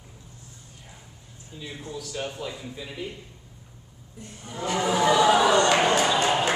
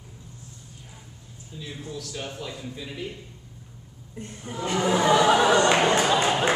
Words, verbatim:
New cool stuff like infinity.